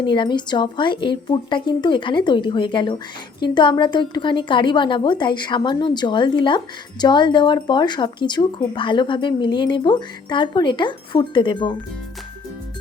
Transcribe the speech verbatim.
নিরামিষ চপ হয় এর পুরটা কিন্তু এখানে তৈরি হয়ে গেল। কিন্তু আমরা তো একটুখানি কারি বানাবো, তাই সামান্য জল দিলাম। জল দেওয়ার পর সব কিছু খুব ভালোভাবে মিলিয়ে নেব, তারপর এটা ফুটতে দেব।